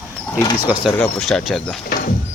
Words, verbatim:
Tea తీసుకొస్తారుగా, అప్పుడు start చేద్దాం.